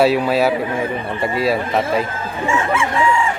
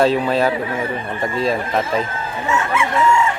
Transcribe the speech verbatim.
Yung may-ari mga idol, ang tagiyan, tatay.